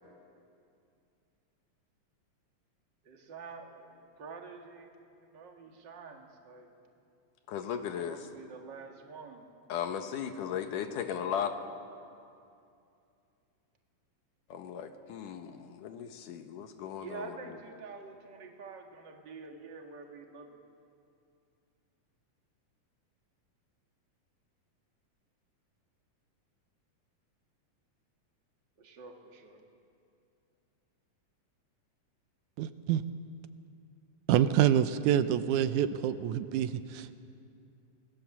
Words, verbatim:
It's not Prodigy. Oh, he shines like. Cause look at this. Be the last one. I'ma see, cause they they taking a lot. I'm like, hmm. Let me see what's going yeah, on. Yeah, I think twenty twenty-five is gonna be a year where we look. For sure, for sure. I'm kind of scared of where hip hop would be